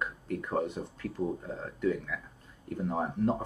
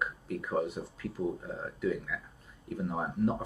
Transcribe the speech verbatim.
because of people uh, doing that, even though I'm not a